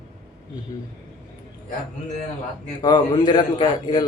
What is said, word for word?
ಮುಂದಿನ ಇದೆಲ್ಲ